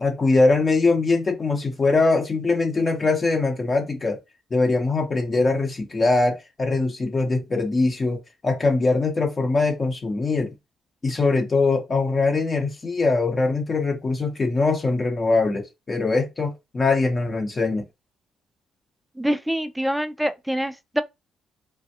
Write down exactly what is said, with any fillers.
a cuidar al medio ambiente como si fuera simplemente una clase de matemáticas. Deberíamos aprender a reciclar, a reducir los desperdicios, a cambiar nuestra forma de consumir y sobre todo ahorrar energía, ahorrar nuestros recursos que no son renovables. Pero esto nadie nos lo enseña. Definitivamente tienes